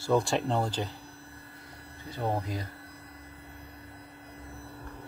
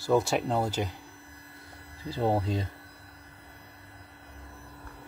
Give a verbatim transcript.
It's all technology, so it's all here.